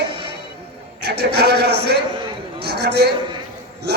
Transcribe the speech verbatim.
একটা কারাগার আছে ঢাকাতে